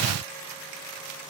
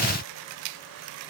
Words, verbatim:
(no speech)